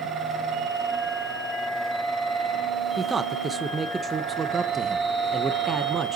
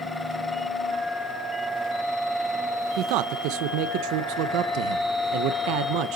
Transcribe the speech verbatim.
He thought that this would make the troops look up to him and would add much